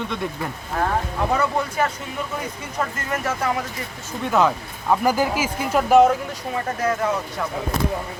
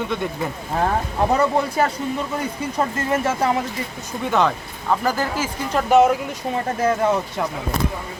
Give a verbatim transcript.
দেখবেন। হ্যাঁ আবারও বলছি, আর সুন্দর করে স্ক্রিনশট দিবেন যাতে আমাদের দেখতে সুবিধা হয়। আপনাদেরকে স্ক্রিনশট দেওয়ারও কিন্তু সময়টা দেওয়া দেওয়া হচ্ছে আপনাদের।